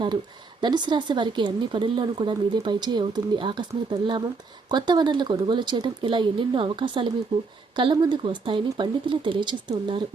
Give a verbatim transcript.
ధనుసు రాశి వారికి అన్ని పనుల్లోనూ కూడా మీదే పైచేయి అవుతుంది. ఆకస్మిక పరిణామం, కొత్త వనరులు కొనుగోలు చేయడం, ఇలా ఎన్నెన్నో అవకాశాలు మీకు కళ్ళ ముందుకు వస్తాయని పండితులు తెలియజేస్తూ ఉన్నారు.